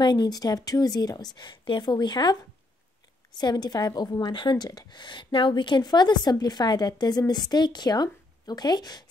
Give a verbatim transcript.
I need to have two zeros. Therefore, we have seventy-five over one hundred. Now, we can further simplify that. There's a mistake here. Okay,